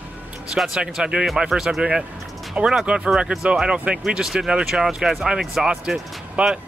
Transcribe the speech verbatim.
Scott's second time doing it, my first time doing it. We're not going for records though, I don't think. We just did another challenge, guys. I'm exhausted, but